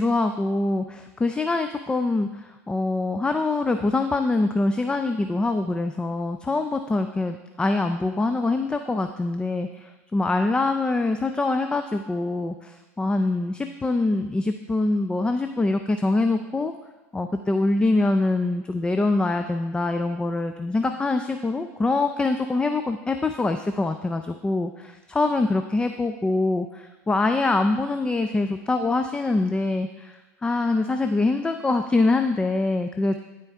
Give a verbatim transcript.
필요하고 그 시간이 쪼끔 어 하루를 보상받는 그런 시간이기도 하고 그래서 처음부터 이렇게 아예 안 보고 하는 거 힘들 것 같은데 좀 알람을 설정을 해 가지고 어 한 십 분, 이십 분, 뭐 삼십 분 이렇게 정해 놓고 어 그때 울리면은 좀 내려놔야 된다 이런 거를 좀 생각하는 식으로 그렇게는 쪼끔 해 보고 해 볼 수가 있을 것 같아 가지고 처음엔 그렇게 해 보고 뭐 아예 안 보는 게 제일 좋다고 하시는데 아 근데 사실 그게 힘들 것 같기는 한데 그게